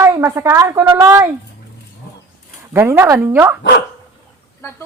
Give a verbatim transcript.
Ay, masakaan ko no, Loy. Ganina ra ninyo?